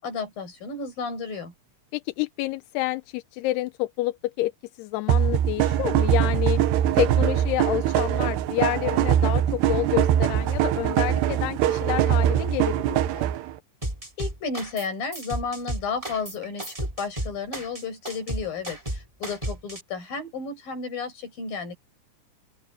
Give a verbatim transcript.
adaptasyonu hızlandırıyor. Peki ilk benimseyen çiftçilerin topluluktaki etkisi zamanla değişiyor mu? Yani teknolojiye alışanlar diğerlerine daha çok yol gösteren ya da önderlik eden kişiler haline gelir mi? İlk benimseyenler zamanla daha fazla öne çıkıp başkalarına yol gösterebiliyor. Evet, bu da toplulukta hem umut hem de biraz çekingenlik